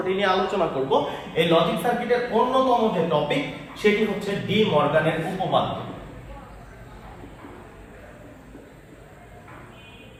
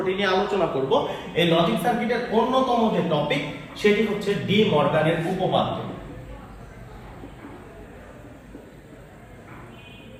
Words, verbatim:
নিয়ে আলোচনা করব। এই লজিক সার্কিটের অন্যতম যে টপিক সেটি হচ্ছে ডি মর্গানের উপপাদ্য।